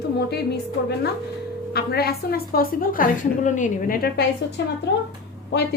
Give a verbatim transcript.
তো মোটেই মিস করবেন না, আপনারা অ্যাজ সুন অ্যাজ পসিবল কালেকশনগুলো নিয়ে নেবেন। এটার প্রাইস হচ্ছে মাত্র